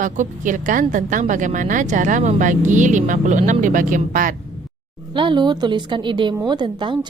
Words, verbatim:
Aku pikirkan tentang bagaimana cara membagi lima puluh enam dibagi empat. Lalu tuliskan idemu tentang